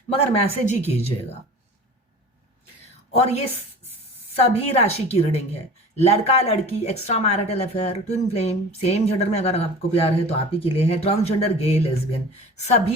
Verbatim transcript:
मगर मैसेज ही कीजिएगा। और ये सभी राशि की रीडिंग है, लड़का लड़की, extra marital affair, twin flame, same gender में अगर आपको प्यार है तो आप ही के लिए है, ट्रांसजेंडर, गे, लेस्बियन, सभी